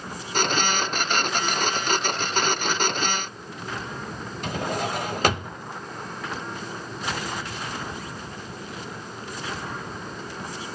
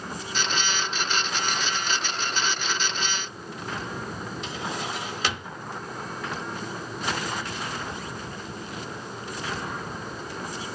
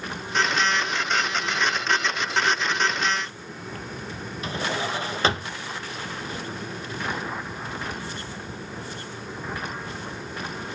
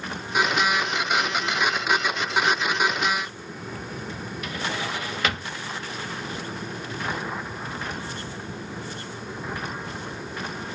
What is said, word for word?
(no speech)